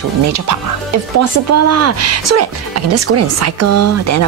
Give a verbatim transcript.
to nature park. If possible lah, so that I can just go there and cycle, then